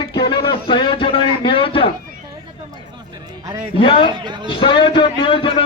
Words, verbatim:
केलेलं संयोजन आणि नियोजन, या संयोजन नियोजन